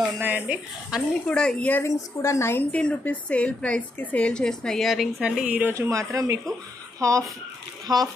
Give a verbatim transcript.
ఉన్నాయండి. అన్నీ కూడా ఇయర్ రింగ్స్ కూడా నైన్టీన్ రూపీస్ సేల్ ప్రైస్కి సేల్ చేసిన ఇయర్ రింగ్స్ అండి. ఈరోజు మాత్రం మీకు హాఫ్ హాఫ్